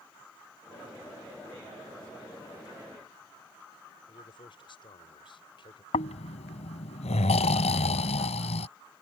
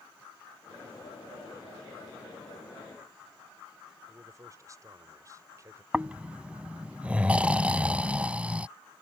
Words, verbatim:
You're the first astronomers. Take a